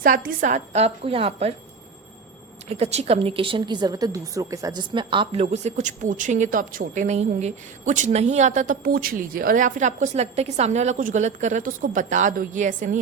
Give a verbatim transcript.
साथ ही साथ आपको यहाँ पर एक अच्छी कम्युनिकेशन की ज़रूरत है दूसरों के साथ, जिसमें आप लोगों से कुछ पूछेंगे तो आप छोटे नहीं होंगे। कुछ नहीं आता तो पूछ लीजिए, और या फिर आपको ऐसा लगता है कि सामने वाला कुछ गलत कर रहा है तो उसको बता दो, ये ऐसे नहीं